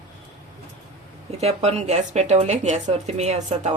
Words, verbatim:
इथे आपण गॅस पेटवले. गॅसवरती मी असा तवा